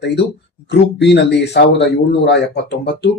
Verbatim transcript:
ಎಪ್ಪತ್ತೈದು, group B ನಲ್ಲಿ ಸಾವಿರದ ಏಳ್ನೂರ ಎಪ್ಪತ್ತೊಂಬತ್ತು,